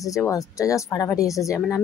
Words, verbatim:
এসেছে, বস্তা জাস্ট ফাটাফাটি এসেছে, মানে আমি